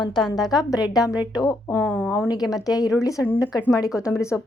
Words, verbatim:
ಅಂತ ಅಂದಾಗ bread omelette ಅವನಿಗೆ ಮತ್ತು ಈರುಳ್ಳಿ ಸಣ್ಣ ಕಟ್ ಮಾಡಿ ಕೊತ್ತಂಬರಿ ಸೊಪ್ಪು